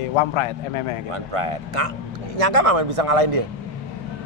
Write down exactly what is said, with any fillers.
One Pride M M A gitu. One Pride. Kak, nyangka nggak bisa ngalahin dia?